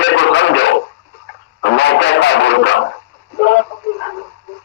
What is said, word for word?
देखो समझो, मैं कैसा बोलता हूँ।